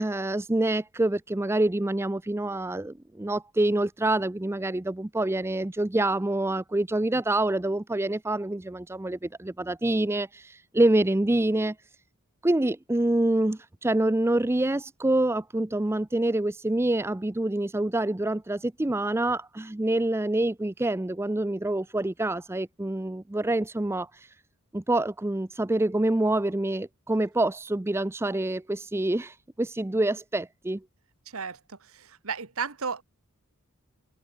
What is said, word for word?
ehm, snack perché magari rimaniamo fino a notte inoltrata, quindi magari dopo un po' viene giochiamo a quei giochi da tavola, dopo un po' viene fame, quindi ci mangiamo le peta le patatine, le merendine. Quindi, mhmm, cioè non non riesco appunto a mantenere queste mie abitudini salutari durante la settimana nel nei weekend, quando mi trovo fuori casa e, mhmm, vorrei insomma un po', com sapere come muovermi e come posso bilanciare questi questi due aspetti. Certo. Beh, intanto